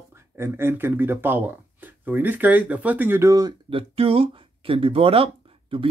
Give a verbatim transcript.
and n can be the power. So in this case, the first thing you do, the two can be brought up to be